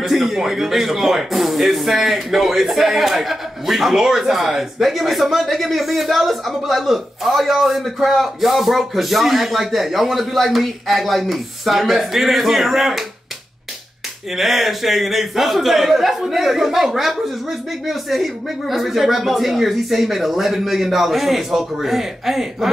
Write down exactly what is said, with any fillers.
missing the point. You're missing the point. It's saying, no, it's saying like, we glorified. They give me like, some money, they give me a million dollars, I'm gonna be like, look, all y'all in the crowd, y'all broke because y'all act like that. Y'all wanna be like me, act like me. Stop that. Then they see a rapper in ass shaking, they fucked up. That's what they promote. Rappers is rich. Meek Mill said he, Meek Mill was rich at rap for ten years. He said he made eleven million dollars from his whole career.